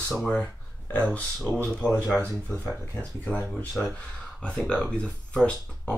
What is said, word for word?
somewhere else, always apologising for the fact I can't speak a language. So I think that would be the first